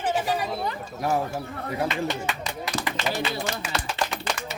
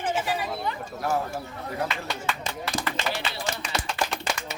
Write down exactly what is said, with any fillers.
না এখান থেকে